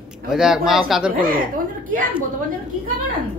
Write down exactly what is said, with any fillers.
ওই দেখ মাও কাদের করলো। তোমাদের কি আনবো? তোমাদের কি খাবার আনবো?